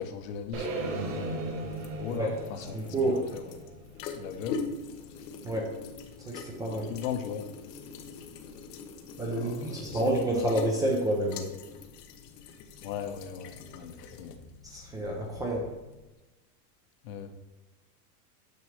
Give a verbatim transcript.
a changé la vie. Voilà. Enfin, sur le oh. La meule. Ouais, c'est vrai que c'était pas mal. Une bande, je vois. Bah, le but, c'est par contre, tu mettras la vaisselle, quoi. Avec... Ouais, ouais, ouais. Ce serait incroyable. Euh...